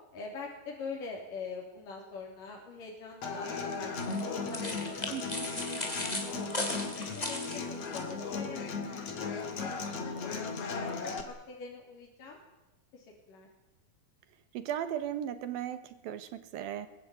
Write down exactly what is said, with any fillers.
Eee, belki de böyle, eee, bundan sonra bu heyecanla tavsiyelerine uyacağım. Teşekkürler. Rica ederim, ne demek. Görüşmek üzere.